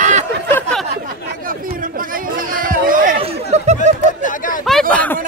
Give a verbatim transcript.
Nagkapiran pa kayo sa kaya. Agad.